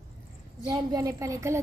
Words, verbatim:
जहन भी आने पहले गलत